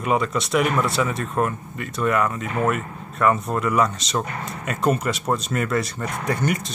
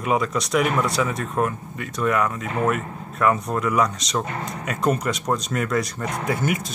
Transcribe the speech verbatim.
Gladde castelli, maar dat zijn natuurlijk gewoon de Italianen die mooi gaan voor de lange sok. En Compressport is meer bezig met de techniek. Dus